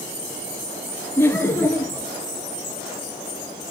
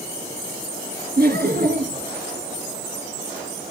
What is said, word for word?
(no speech)